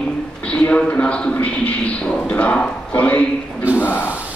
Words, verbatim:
Přijel k nástupišti číslo dva, kolej druhá.